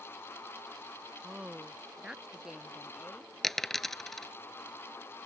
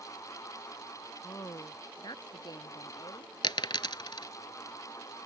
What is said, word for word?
Oh, that's the game then, eh?